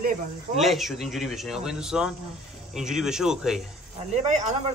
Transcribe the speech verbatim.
ليه بقى؟ ليه شو دي انجلي بشه؟ يعني وين الصون؟ انجلي بشه اوكي. ليه بقى؟ أنا